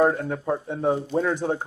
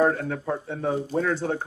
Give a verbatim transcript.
and the part and the winners of the